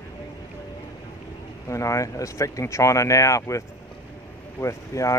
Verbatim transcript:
you know, affecting China now with, with you know,